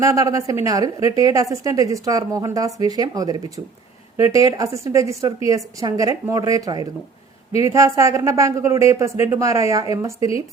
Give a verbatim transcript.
നടന്ന സെമിനാറിൽ retired assistant registrar Mohandas വിഷയം അവതരിപ്പിച്ചു. Retired assistant registrar P S Sankaran മോഡറേറ്ററായിരുന്നു. വിവിധ സഹകരണ ബാങ്കുകളുടെ പ്രസിഡന്റുമാരായ എം എസ് ദിലീപ്,